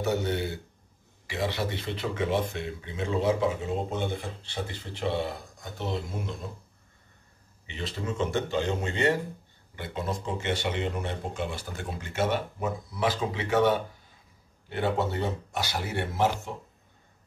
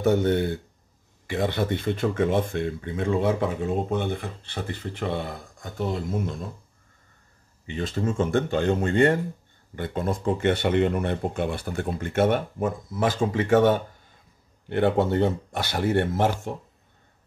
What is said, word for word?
El de quedar satisfecho el que lo hace, en primer lugar, para que luego puedas dejar satisfecho a, a todo el mundo, ¿no? Y yo estoy muy contento, ha ido muy bien, reconozco que ha salido en una época bastante complicada. Bueno, más complicada era cuando iba a salir en marzo,